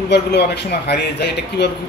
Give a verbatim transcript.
পরিবারগুলো অনেক সময় হারিয়ে যায়, এটা কিভাবে